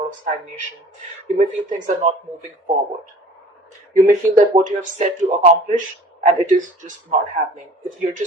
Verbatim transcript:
of stagnation. You may feel things are not moving forward. You may feel that what you have set to accomplish and it is just not happening. If you're just